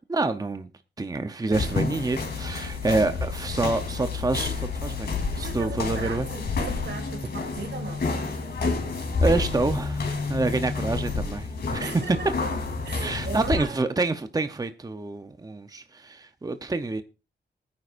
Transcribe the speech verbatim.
Não, não tinha, fizeste bem dinheiro. É, só, só te fazes, só te faz bem. Se tu fores a ver bem. Mas tu estás no final de vida ou não? Eh, Estou a ganhar coragem também. Não, tenho, fe- tenho, tenho feito uns. Eu tenho